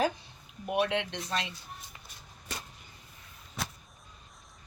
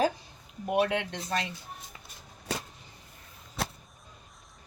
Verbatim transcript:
border design.